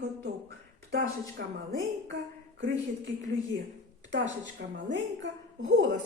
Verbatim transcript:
Коток. Пташечка маленька, крихітки клює. Пташечка маленька, голос